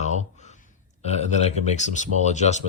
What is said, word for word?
now, uh, and then I can make some small adjustments.